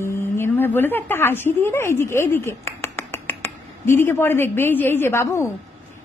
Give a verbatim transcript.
এরকম বলে তো একটা হাসি দিয়ে দাও। এইদিকে এইদিকে দিদিকে পরে দেখবে। এই যে এই যে বাবু